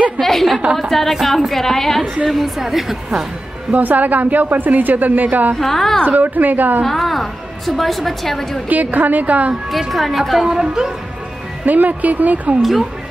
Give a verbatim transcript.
मैंने बहुत सारा काम करा है आज मेरे मुँह से। हाँ बहुत सारा काम किया, ऊपर से नीचे उतरने का, हाँ, सुबह उठने का, हाँ, सुबह सुबह छह बजे उठ, केक खाने का, केक खाने का। यहाँ रख दूं? नहीं मैं केक नहीं खाऊंगी। क्यों?